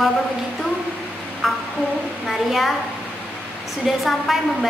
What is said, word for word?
Walaupun begitu, aku, Maria, sudah sampai membaca